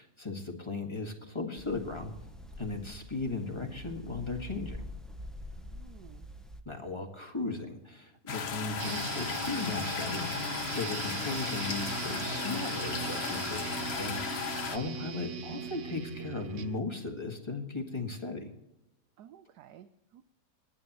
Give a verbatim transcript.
Since the plane is close to the ground and its speed and direction, well, they're changing. Now, while cruising, the plane can switch crew mass settings so the controls are used for smaller adjustments. Autopilot often takes care of most of this to keep things steady. Oh, okay.